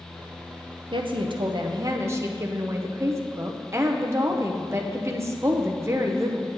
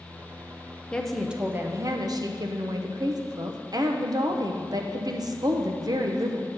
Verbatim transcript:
Betsy had told Aunt Hannah she had given away the crazy quilt and the doll baby, but had been scolded very little.